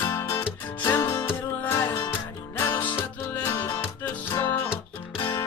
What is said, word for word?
Tremble, little lion, and you'll never set the limit of the storm.